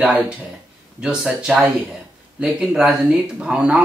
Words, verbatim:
right है, जो सच्चाई है, लेकिन राजनीति भावनाओं